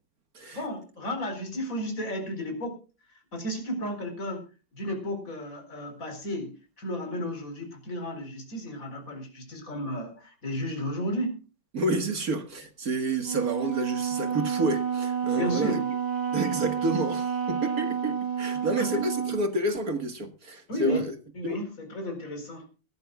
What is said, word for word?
Bon, rendre la justice, il faut juste être de l'époque. Parce que si tu prends quelqu'un d'une époque euh, euh, passée, tu le ramènes aujourd'hui pour qu'il rende justice, il ne rendra pas de justice comme euh, les juges d'aujourd'hui. Oui, c'est sûr. C'est, ça va rendre la justice à coup de fouet. Hein, Bien sûr. Voilà. Exactement. Non, mais c'est vrai, c'est très intéressant comme question. Oui, c'est, oui, vrai. oui, c'est très intéressant.